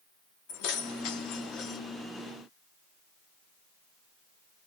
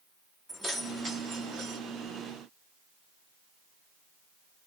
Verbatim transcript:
(no speech)